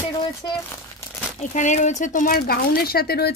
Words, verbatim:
সাথে রয়েছে, এখানে রয়েছে তোমার গাউনের সাথে রয়েছে